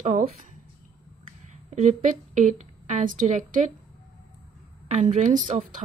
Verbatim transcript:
off, repeat it as directed, and rinse off